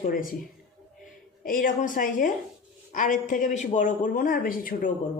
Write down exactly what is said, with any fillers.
করেছি। এই রকম সাইজের, আর এর থেকে বেশি বড় করব না আর বেশি ছোটও করব